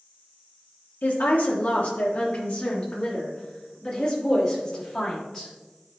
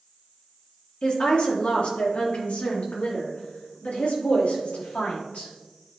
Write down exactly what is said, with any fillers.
His eyes had lost their unconcerned glitter, but his voice was defiant.